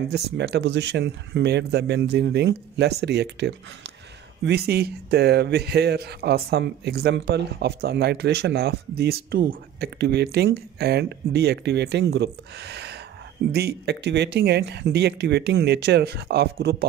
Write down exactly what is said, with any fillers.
This metaposition made the benzene ring less reactive. We see the we here are some example of the nitration of these two activating and deactivating group. The activating and deactivating nature of group